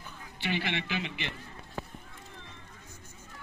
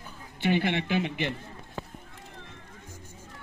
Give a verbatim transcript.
জয় খান একটা ম্যাগেল